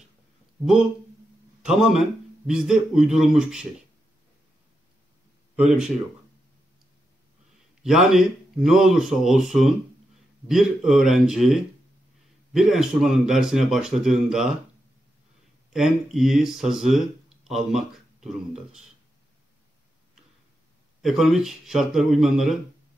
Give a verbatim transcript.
Bu tamamen bizde uydurulmuş bir şey. Böyle bir şey yok. Yani ne olursa olsun bir öğrenci bir enstrümanın dersine başladığında en iyi sazı almak durumundadır. Ekonomik şartlara uymayanları